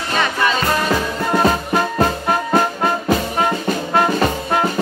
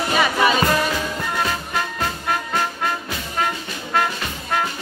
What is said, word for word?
Yeah, darling.